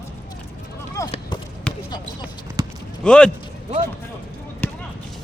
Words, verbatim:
Good! Good!